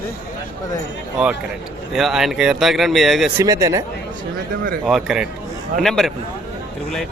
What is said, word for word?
Okay right. ఆయనకి ఎర్తాగ్రాండ్ మీ SIM అయితేనే okay right. Number ఎప్పుడు ట్రిపుల్ ఎయిట్